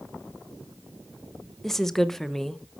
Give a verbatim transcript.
This is good for me.